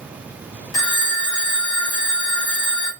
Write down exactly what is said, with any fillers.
(no speech)